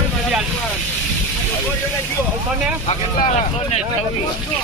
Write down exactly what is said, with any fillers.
કેટલા